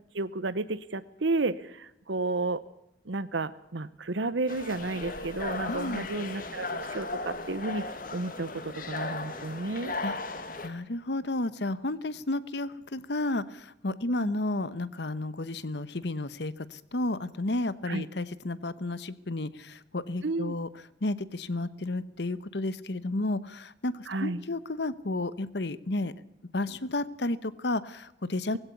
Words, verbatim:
記憶が出てきちゃって、こう、なんか、まあ、比べるじゃないですけど、なんか同じようになったらどうしようとかっていう風に思っちゃうこととかもあるんですよね。あ、なるほど。じゃあ、本当にその記憶が、もう今のなんかあのご自身の日々の生活と、あとね、やっぱはい。り大切なパートナーシップにこう影うん。響ね、出てしまってるっていうことですけれども、なんかそのはい。記憶はこうやっぱりね、場所だったりとか、こうデジャ